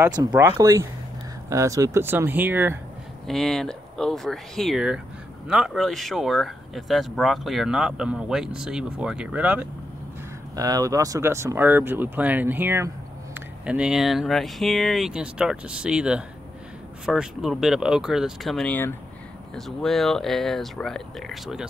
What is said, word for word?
Got some broccoli, uh, so we put some here and over here. I'm not really sure if that's broccoli or not, but I'm going to wait and see before I get rid of it. Uh, we've also got some herbs that we planted in here. And then right here you can start to see the first little bit of okra that's coming in, as well as right there. So we got